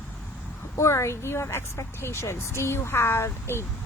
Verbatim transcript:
Or do you have expectations? Do you have a